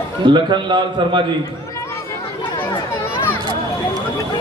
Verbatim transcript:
Lakhanlal Sharma ji.